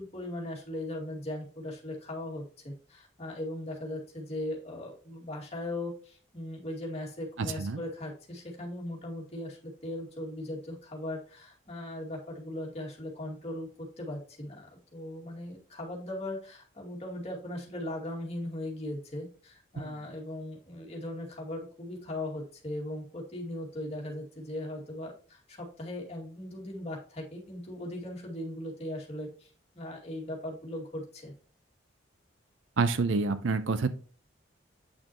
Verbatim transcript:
পরিমাণে আসলে এই ধরনের জাঙ্ক ফুড আসলে খাওয়া হচ্ছে। আ এবং দেখা যাচ্ছে যে অ বাসায়ও উম ওই যে মেসে আচ্ছা। মেস করে খাচ্ছি সেখানেও মোটামুটি আসলে তেল চর্বি জাতীয় খাবার আ ব্যাপারগুলোকে আসলে কন্ট্রোল করতে পারছি না। তো মানে খাবার-দাবার আ মোটামুটি এখন আসলে লাগামহীন হয়ে গিয়েছে। আ এবং এ ধরনের খাবার খুবই খাওয়া হচ্ছে এবং প্রতিনিয়তই দেখা যাচ্ছে যে হয়তোবা সপ্তাহে এক দিন দুই দিন বাদ থাকে কিন্তু অধিকাংশ দিনগুলোতেই আসলে আ এই ব্যাপারগুলো ঘটছে। আসলেই আপনার কথা